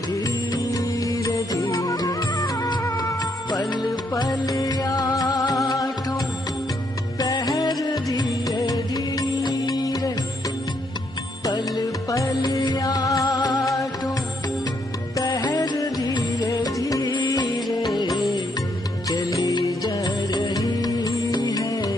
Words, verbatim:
धीरे धीरे पल पल आठों पहर धीरे धीरे पल पल आठों पहर धीरे धीरे चली जा रही